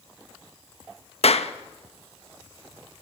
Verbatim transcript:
(no speech)